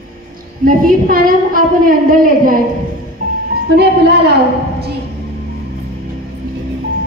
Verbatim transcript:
नसीब खानम, आप उन्हें अंदर ले जाए, उन्हें बुला लाओ। जी।